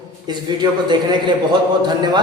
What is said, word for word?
इस वीडियो को देखने के लिए बहुत बहुत धन्यवाद।